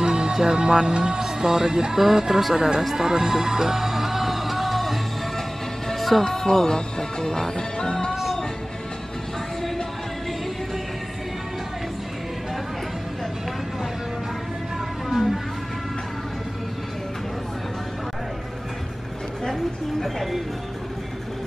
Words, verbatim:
di Jerman store gitu, terus ada restoran juga. So full of like a lot of things. Hmm. seventeen seventy.